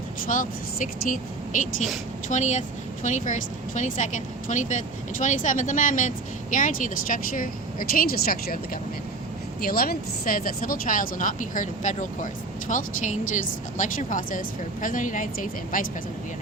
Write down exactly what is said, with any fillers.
twelfth, sixteenth, eighteenth, twentieth, twenty-first, twenty-second, twenty-fifth, and twenty-seventh Amendments guarantee the structure, or change the structure of the government. The eleventh says that civil trials will not be heard in federal courts. The twelfth changes the election process for President of the United States and Vice President of the United States.